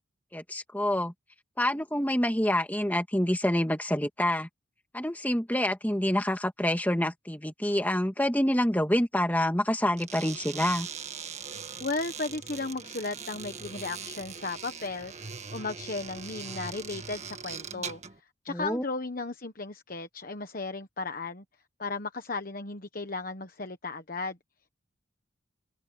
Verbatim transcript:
Gets ko. Paano kung may mahiyain at hindi sanay magsalita? Anong simple at hindi nakaka-pressure na activity ang pwede nilang gawin para makasali pa rin sila? Well, pwede silang magsulat ng maikling reaction sa papel o mag-share ng meme na related sa kwento. Tsaka ang Oh, drawing ng simpleng sketch ay masaya ring paraan para makasali ng hindi kailangan magsalita agad.